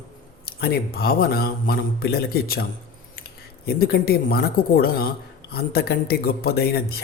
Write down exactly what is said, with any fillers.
అనే భావన మనం పిల్లలకి ఇచ్చాం. ఎందుకంటే మనకు కూడా అంతకంటే గొప్పదైన